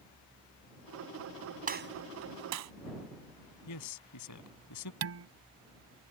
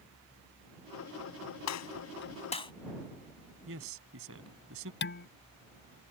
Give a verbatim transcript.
"Yes," he said, "the simple..."